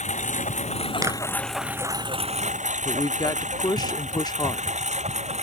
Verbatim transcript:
But we've got to push and push hard.